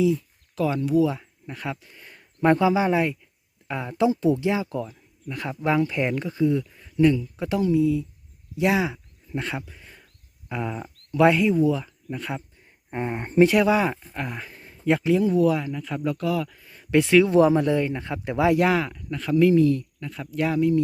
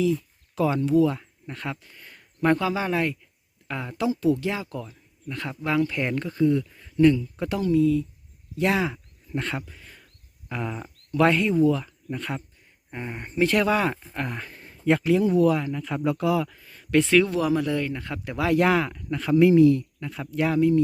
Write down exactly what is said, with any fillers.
ก่อนวัวนะครับหมายความว่าอะไรอ่าต้องปลูกหญ้าก่อนนะครับวางแผนก็คือหนึ่งก็ต้องมีหญ้านะครับอ่าไว้ให้วัวนะครับอ่าไม่ใช่ว่าอ่าอยากเลี้ยงวัวนะครับแล้วก็ไปซื้อวัวมาเลยนะครับแต่ว่าหญ้านะครับไม่มีนะครับหญ้าไม่มี